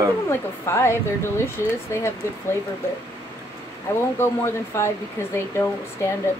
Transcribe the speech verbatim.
I give them like a five. They're delicious. They have good flavor, but I won't go more than five because they don't stand up